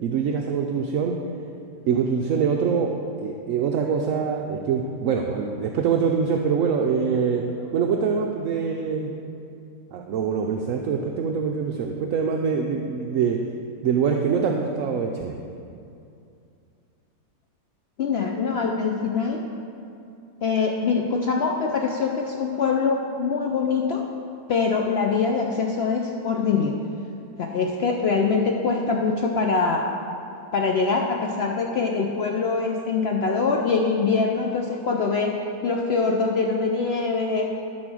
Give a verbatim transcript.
y tú llegas a Constitución, y Constitución es, otro, es otra cosa, que, bueno, después te cuento Constitución, pero bueno, eh, bueno, cuéntame más de... Ah, no, bueno, pensamiento, después te cuento Constitución, cuéntame más de, de, de, de lugares que no te han gustado de Chile. Mira, no, al final, eh, mira, Cochamó me pareció que es un pueblo muy bonito, pero la vía de acceso es horrible. O sea, es que realmente cuesta mucho para, para llegar, a pesar de que el pueblo es encantador y en invierno, entonces cuando ves los fiordos llenos de nieve,